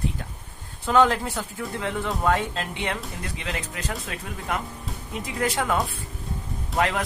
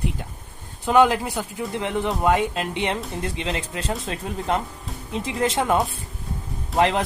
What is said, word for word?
theta. So now let me substitute the values of y and dm in this given expression. So it will become integration of y was